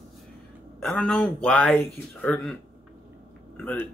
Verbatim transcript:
I don't know why it keeps hurting, but it